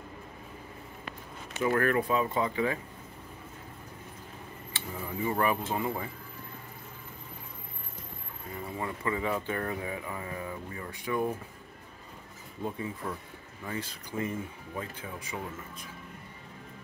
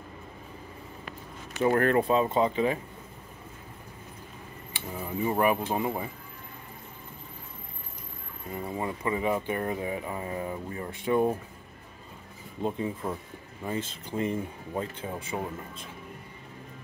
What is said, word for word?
So we're here till five o'clock today. Uh, new arrivals on the way. And I want to put it out there that uh, we are still looking for nice, clean, whitetail shoulder mounts.